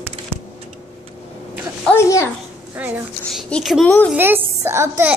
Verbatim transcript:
Oh yeah, I know. You can move this up the